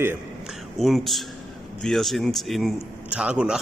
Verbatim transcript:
Und wir sind in Tag und Nacht